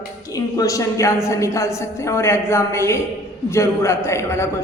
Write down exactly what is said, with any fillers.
इन question के answer निकाल सकते हैं और एग्जाम में ये जरूर आता है वाला क्वेश्चन।